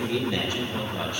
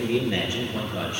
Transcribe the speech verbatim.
Can you imagine how God